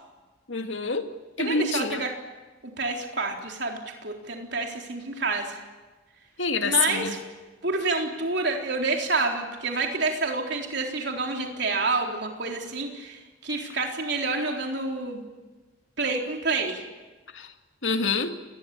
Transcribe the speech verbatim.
Uhum. Que Eu lembro dela bonitinho. jogar o P S quatro, sabe? Tipo, tendo P S cinco em casa. Que gracinha. Mas, porventura, eu deixava. Porque vai que desse a louca a gente quisesse jogar um G T A, alguma coisa assim, que ficasse melhor jogando play com play. Uhum.